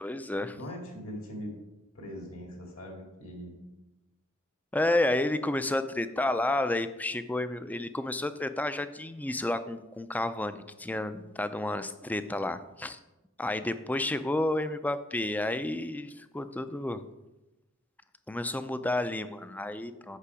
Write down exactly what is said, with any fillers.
Pois é. É, aí ele começou a tretar lá, daí chegou, ele ele começou a tretar já de início lá com, com o Cavani, que tinha dado umas treta lá. Aí depois chegou o Mbappé, aí ficou tudo. Começou a mudar ali, mano. Aí pronto.